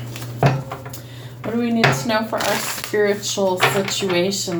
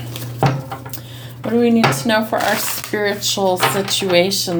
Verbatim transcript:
What do we need to know for our spiritual situation